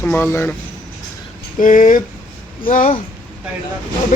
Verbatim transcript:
ਸਮਾਨ ਲੈਣ ਤੇ ਆ